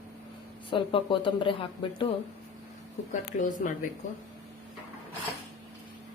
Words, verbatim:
ಸ್ವಲ್ಪ ಕೊತ್ತಂಬರಿ ಹಾಕಿಬಿಟ್ಟು ಕುಕ್ಕರ್ ಕ್ಲೋಸ್ ಮಾಡಬೇಕು.